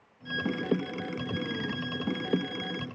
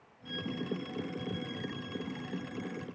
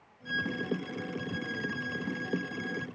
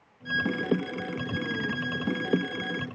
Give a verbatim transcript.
(no speech)